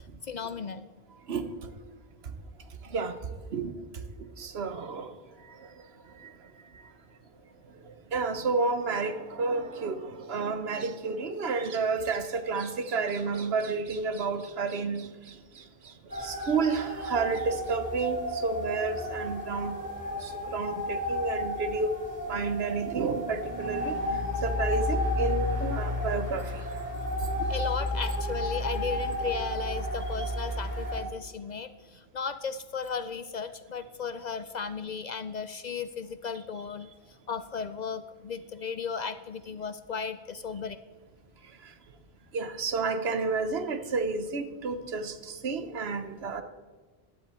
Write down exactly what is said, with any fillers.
Phenomenal. Yeah. So yeah, so uh, Marie Curie, uh, Marie Curie, and uh, that's a classic. I remember reading about her in school. Her discovering so waves and ground groundbreaking. And did you find anything particularly surprising in uh, biography? A lot, actually. I didn't realize the personal sacrifices she made, not just for her research, but for her family, and the sheer physical toll of her work with radioactivity was quite sobering. Yeah, so I can imagine it's uh, easy to just see and uh,